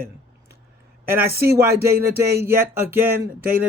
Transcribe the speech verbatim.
And I see why Dana Day, yet again, Dana